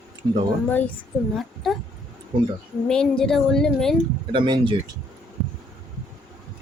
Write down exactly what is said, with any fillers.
লম্বা স্ক্রু নাটটা কোনটা? মেন যেটা বললে মেন, এটা মেন জেট।